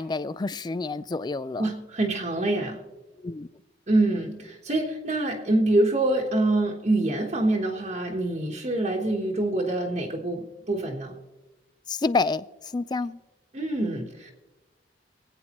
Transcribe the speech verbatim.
应该有个十年左右哇，了。很长了呀。嗯。嗯，所以那嗯，比如说，呃，语言方面的话，你是来自于中国的哪个部部分呢？西北，新疆。嗯。